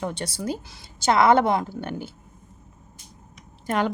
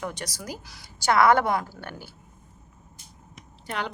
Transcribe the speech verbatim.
వచ్చేస్తుంది. చాలా బాగుంటుందండి. చాలా